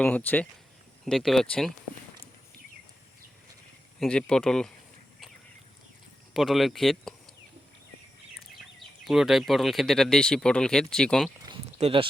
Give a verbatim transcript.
হচ্ছে দেখতে পাচ্ছেন যে পটল পটলের ক্ষেত, পুরোটাই পটল ক্ষেত। এটা দেশি পটল ক্ষেত, চিকন। তো এটা